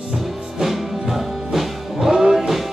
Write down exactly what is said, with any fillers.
(no speech)